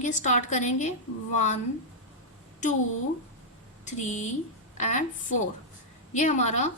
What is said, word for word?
start करेंगे one two three and four, ये हमारा